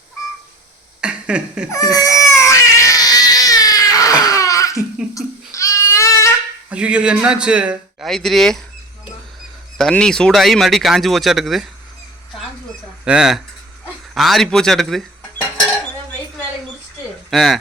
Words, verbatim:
ஐயோ என்னாச்சு காயத்ரி? தண்ணி சூடாகி மறுபடியும் காஞ்சி போச்சா இருக்குது. ஆ ஆறி போச்சா இருக்குது. ஆ